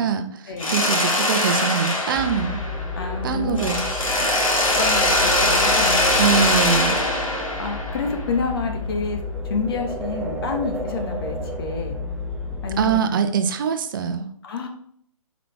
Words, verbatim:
네. 그래서 느끼게 되시면 빵, 아. 빵으로. 네. 아, 그래도 그나마 이렇게 준비하신 빵이 있으셨나 봐요, 집에. 아니면 아, 아니, 예, 사 왔어요. 아.